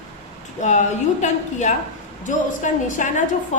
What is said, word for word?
U turn किया, जो उसका निशाना जो